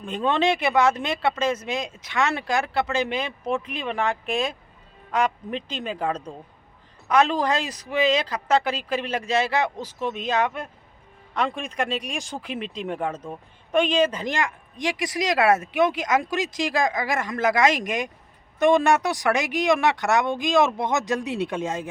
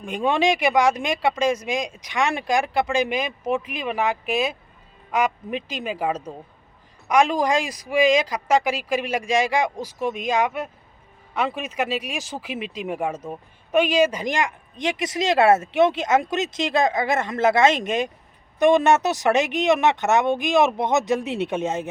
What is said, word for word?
भिगोने के बाद में कपड़े में छान कर कपड़े में पोटली बना के आप मिट्टी में गाड़ दो। आलू है इसको एक हफ्ता करीब करीब लग जाएगा, उसको भी आप अंकुरित करने के लिए सूखी मिट्टी में गाड़ दो। तो ये धनिया ये किस लिए गाड़ा, क्योंकि अंकुरित चीज़ अगर हम लगाएंगे तो ना तो सड़ेगी और ना ख़राब होगी और बहुत जल्दी निकल आएगा।